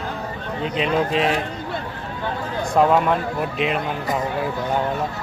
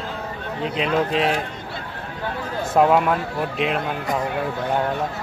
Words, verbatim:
ये कह लो कि सवा मन और डेढ़ मन का होगा ये बड़ा वाला।